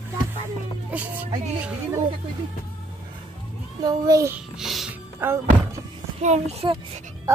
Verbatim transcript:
Ay, dili, dili na lang pwede. No way. Um,